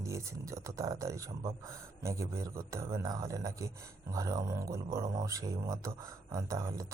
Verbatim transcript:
দিয়েছেন যত তাড়াতাড়ি সম্ভব মেয়েকে বের করতে হবে, না হলে নাকি ঘরে অমঙ্গল। বড় মাও সেই মতো, তাহলে